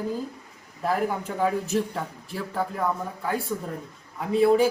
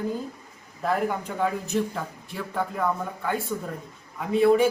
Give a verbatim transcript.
Direct आमच्या गाडीवर झेप टाकली झेप टाकली आम्हाला काहीच सुधारलं नाही. आम्ही एवढे